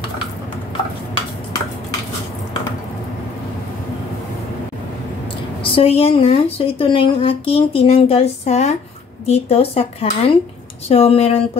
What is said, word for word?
So, yan na. So, ito na yung aking tinanggal sa dito sa can. So, meron po